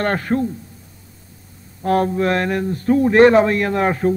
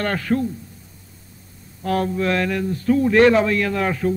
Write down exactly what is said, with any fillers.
generation, av en stor del av en generation